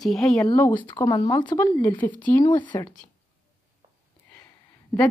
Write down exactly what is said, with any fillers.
هي ال lowest common multiple لل fifteen وال thirty.